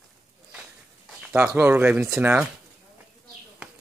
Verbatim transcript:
Diolch yn fawr o gefn ti 'na.